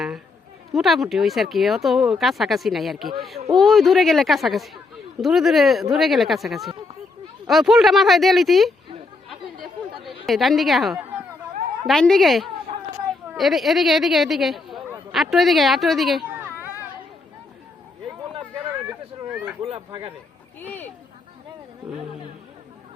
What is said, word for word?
মোটামুটি হয়েছে আর কি, অত কাছাকাছি নাই আর কি। ওই দূরে গেলে কাছাকাছি, দূরে দূরে দূরে গেলে কাছাকাছি। ও ফুলটা মাথায় দিয়ে লিতি, ডান দিকে আহ, ডান দিকে, এদিকে এদিকে এদিকে, আটটো এদিকে, আটটো এদিকে।